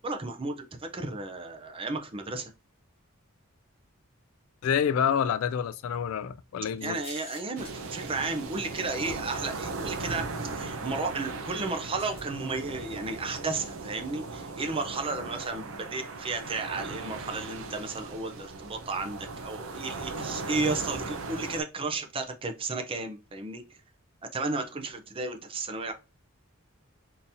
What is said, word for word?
بقولك يا محمود، انت فاكر آه، ايامك في المدرسه؟ ابتدائي بقى ولا اعدادي ولا ثانوي ولا ولا ايه يعني بالظبط؟ هي ايامك بشكل عام، قول لي كده ايه احلى، يعني قول لي كده مرا... كل مرحله وكان ممي... يعني احداثها، فاهمني؟ ايه المرحله اللي مثلا بديت فيها تعال؟ ايه المرحله اللي انت مثلا اول ارتباط عندك؟ او ايه ايه ايه يا اسطى؟ قول لي كده الكراش بتاعتك كانت في سنه كام، فاهمني؟ اتمنى ما تكونش في ابتدائي وانت في الثانويه.